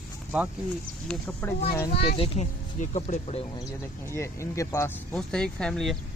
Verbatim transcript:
बाकी ये कपड़े जो हैं इनके देखें, ये कपड़े पड़े हुए हैं, ये देखें, ये इनके पास मुस्तहिक फैमिली है।